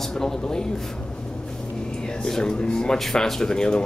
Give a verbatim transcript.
Hospital, I believe. Yes. These are much faster than the other ones.